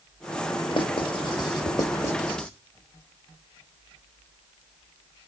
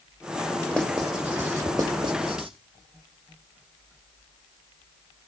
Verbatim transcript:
(no speech)